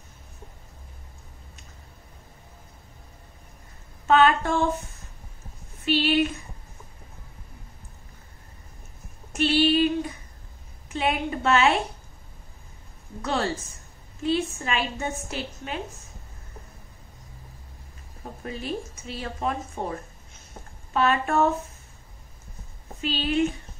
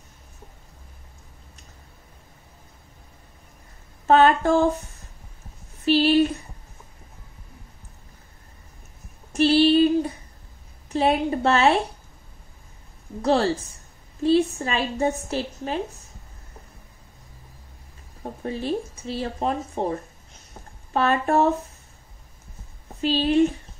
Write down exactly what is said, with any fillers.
part of field cleaned cleaned by girls. Please write the statements properly. three upon four. Part of field